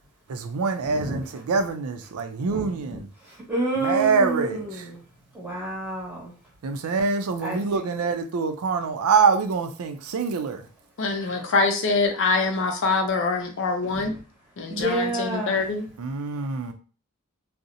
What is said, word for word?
It's one as in togetherness, like union, mm. marriage. Wow. You know what I'm saying? So when we looking at it through a carnal eye, we gonna think singular. When when Christ said, I and my Father are, are one, in John yeah. ten thirty. Mm.